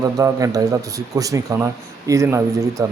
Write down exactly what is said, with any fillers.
ਅੱਧਾ ਘੰਟਾ ਜਿਹੜਾ ਤੁਸੀਂ ਕੁਛ ਨਹੀਂ ਖਾਣਾ, ਇਹਦੇ ਨਾਲ ਵੀ ਜਿਹੜੀ